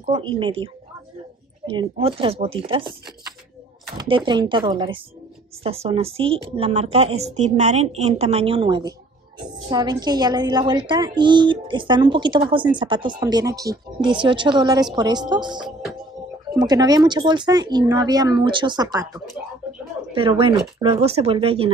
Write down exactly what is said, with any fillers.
y medio. Miren, otras botitas de treinta dólares. Estas son así, la marca Steve Madden en tamaño nueve. Saben que ya le di la vuelta y están un poquito bajos en zapatos también aquí. dieciocho dólares por estos. Como que no había mucha bolsa y no había mucho zapato. Pero bueno, luego se vuelve a llenar.